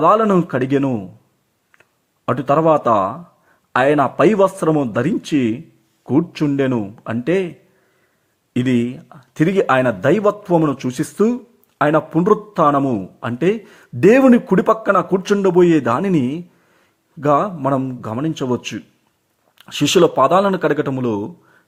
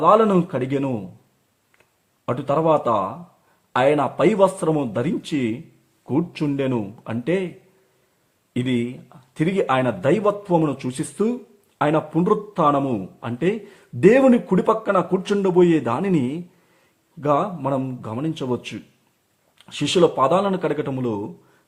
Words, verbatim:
పాదాలను కడిగెను. అటు తర్వాత ఆయన పై వస్త్రము ధరించి కూర్చుండెను. అంటే ఇది తిరిగి ఆయన దైవత్వమును సూచిస్తూ ఆయన పునరుత్థానము అంటే దేవుని కుడి పక్కన కూర్చుండబోయే దానిని గా మనం గమనించవచ్చు. శిష్యుల పాదాలను కడగటములో